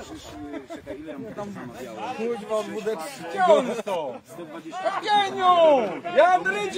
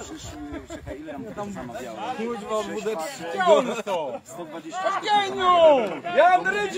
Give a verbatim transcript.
Kurwa, wódeczki. Gdzie on to? Evgeniu! Jan Rydzi!